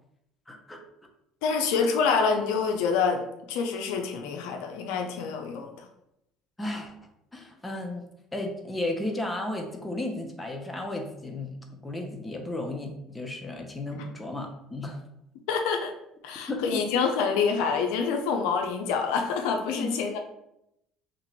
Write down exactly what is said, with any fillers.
但是学出来了，你就会觉得确实是挺厉害的，应该挺有用的。嗯，呃，也可以这样安慰、鼓励自己吧，也不是安慰自己，嗯，鼓励自己也不容易，就是勤能补拙嘛。嗯，已经很厉害了，已经是凤毛麟角了，不是轻的。